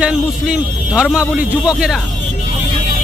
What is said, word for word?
মুসলিম ধর্মাবলী যুবকেরা